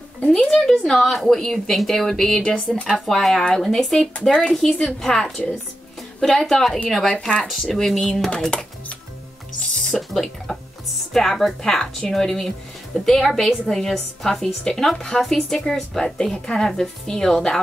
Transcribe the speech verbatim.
And these are just not what you think they would be, just an F Y I. When they say they're adhesive patches. But I thought, you know, by patch it would mean like, like a fabric patch, you know what I mean? But they are basically just puffy stick, not puffy stickers, but they kind of have the feel, the